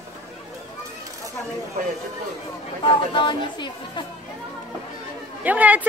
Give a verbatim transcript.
Oh, katawan niya sip. Yung headset